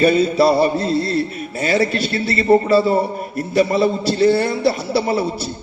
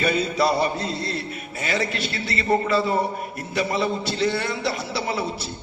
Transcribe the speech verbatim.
தாவி நேர கிஷ்கிந்திக்கு போக கூடாதோ, இந்த மலை உச்சிலேருந்து அந்த மலை உச்சி